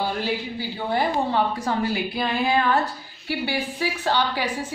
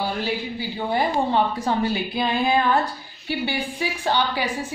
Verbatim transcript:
related video है वो हम आपके सामने लेके आए हैं आज कि बेसिक्स आप कैसे